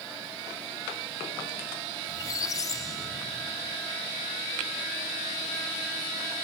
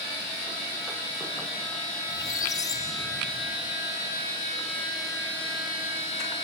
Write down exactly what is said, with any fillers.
(no speech)